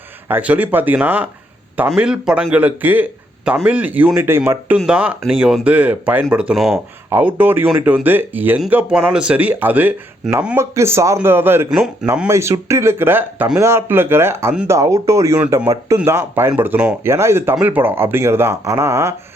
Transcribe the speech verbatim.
Actually பார்த்தீங்கன்னா தமிழ் படங்களுக்கு தமிழ் யூனிட்டை மட்டும்தான் நீங்கள் வந்து பயன்படுத்தணும். அவுட்டோர் யூனிட் வந்து எங்கே போனாலும் சரி அது நமக்கு சார்ந்ததாக தான் இருக்கணும். நம்மை சுற்றி இருக்கிற தமிழ்நாட்டில் இருக்கிற அந்த அவுட்டோர் யூனிட்டை மட்டும்தான் பயன்படுத்தணும். ஏன்னா இது தமிழ் படம் அப்படிங்கிறது தான். ஆனால்